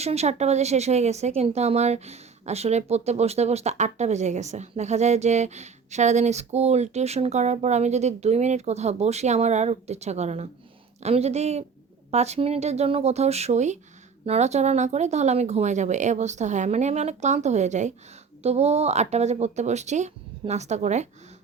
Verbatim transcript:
সাতটা বাজে শেষ হয়ে গেছে, কিন্তু আমার আসলে পড়তে বসতে বসতে আটটা বেজে গেছে। দেখা যায় যে সারাদিন স্কুল টিউশন করার পর আমি যদি দুই মিনিট কোথাও বসি আমার আর উঠতে ইচ্ছা করে না। আমি যদি পাঁচ মিনিটের জন্য কোথাও শুই, নড়াচড়া না করে, তাহলে আমি ঘুমাই যাবো, এই অবস্থা হয়। মানে আমি অনেক ক্লান্ত হয়ে যাই। তবুও আটটা বাজে পড়তে বসছি নাস্তা করে।